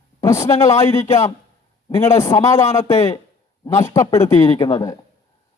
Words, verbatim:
പ്രശ്നങ്ങളായിരിക്കാം നിങ്ങളുടെ സമാധാനത്തെ നഷ്ടപ്പെടുത്തിയിരിക്കുന്നത്.